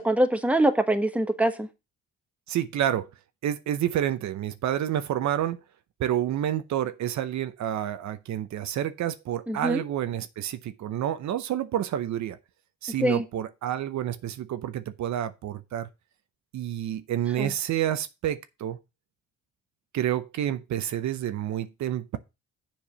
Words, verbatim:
con otras personas lo que aprendiste en tu casa. Sí, claro, es es diferente. Mis padres me formaron, pero un mentor es alguien a a quien te acercas por Ujú. algo en específico, no no solo por sabiduría, sino Sí. por algo en específico, porque te pueda aportar. Y en Ajá. ese aspecto creo que empecé desde muy tempra